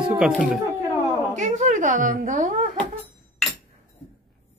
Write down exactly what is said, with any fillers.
있을 것 같은데. 깽소리도 안 한다.